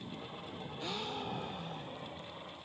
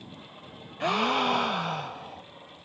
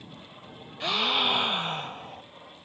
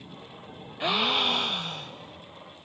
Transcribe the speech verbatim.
(no speech)